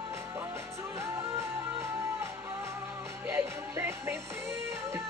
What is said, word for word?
Yeah, you make me feel